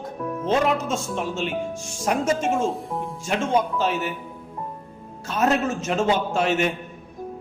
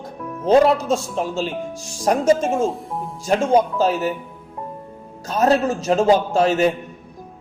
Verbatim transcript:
ಹೋರಾಟದ ಸ್ಥಳದಲ್ಲಿ ಸಂಗತಿಗಳು ಜಡವಾಗ್ತಾ ಇದೆ, ಕಾರ್ಯಗಳು ಜಡವಾಗ್ತಾ ಇದೆ.